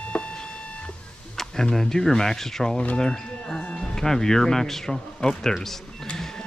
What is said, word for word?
And then, do you have your Maxitrol over there? Uh, Can I have your right Maxitrol? Oh, there's